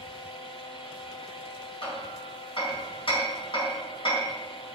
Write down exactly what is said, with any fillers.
(no speech)